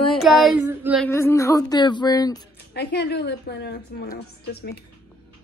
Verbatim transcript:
Guys, like there's no difference. I can't do a lip liner on someone else, just me.